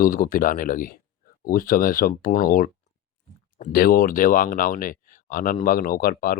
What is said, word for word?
दूध को पिलाने लगी। उस समय संपूर्ण और देवों और देवांगनाओं ने आनंद मग्न होकर पार्वती